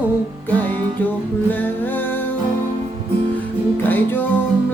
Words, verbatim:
ใกล้จบแล้วใกล้จบ